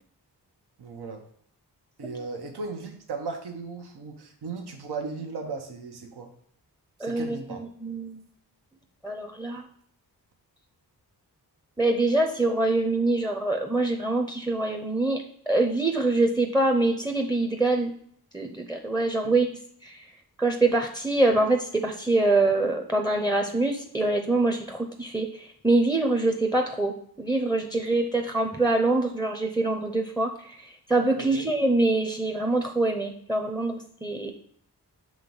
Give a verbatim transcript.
Donc voilà. Et, Ok. euh, et toi, une ville qui t'a marqué de ouf, ou limite tu pourrais aller vivre là-bas, c'est c'est quoi? C'est quelle ville, pardon? Euh, alors là, ben déjà, c'est au Royaume-Uni. Genre, euh, moi, j'ai vraiment kiffé le Royaume-Uni. Euh, vivre, je sais pas, mais tu sais, les pays de Galles, de, de Galles, ouais, genre Wales. Quand j'étais partie, euh, bah, en fait, c'était parti euh, pendant un Erasmus et honnêtement, moi, j'ai trop kiffé. Mais vivre, je sais pas trop. Vivre, je dirais peut-être un peu à Londres. Genre, j'ai fait Londres deux fois. C'est un peu cliché, Ok. mais j'ai vraiment trop aimé. Genre, Londres, c'est